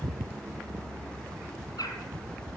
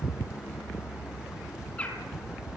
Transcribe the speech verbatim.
(no speech)